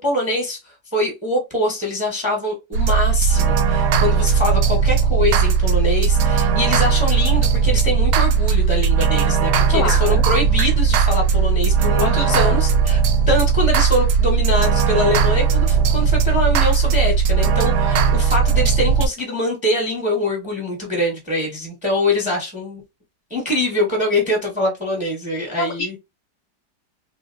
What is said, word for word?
polonês foi o oposto, eles achavam o máximo quando você falava qualquer coisa em polonês, e eles acham lindo porque eles têm muito orgulho da língua deles, né? Porque eles foram proibidos de falar polonês por muitos anos, tanto quando eles foram dominados pela Alemanha quanto quando foi pela União Soviética, né? Então, o fato deles terem conseguido manter a língua é um orgulho muito grande para eles. Então, eles acham incrível quando alguém tenta falar polonês. Aí